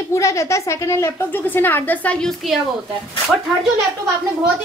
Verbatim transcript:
पूरा रहता है सेकंड हैंड लैपटॉप जो किसी ने आठ दस साल यूज किया हुआ होता है। और थर्ड जो लैपटॉप आपने बहुत